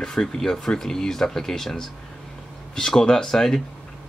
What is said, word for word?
frequent, your frequently used applications. If you scroll that side,